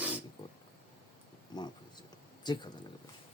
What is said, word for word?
মাফ হয়েছে যে কাজে লাগবে।